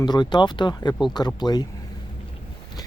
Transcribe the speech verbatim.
Android Auto, Apple CarPlay.